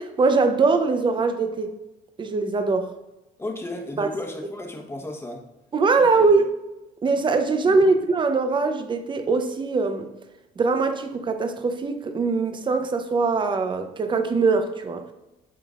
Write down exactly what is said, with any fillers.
Moi, j'adore les orages d'été. Je les adore. Ok, et du coup, à Parce chaque fois, tu repenses à ça. Voilà, oui. Mais ça, j'ai jamais vécu un orage d'été aussi euh, dramatique ou catastrophique hum, sans que ça soit euh, quelqu'un qui meurt, tu vois.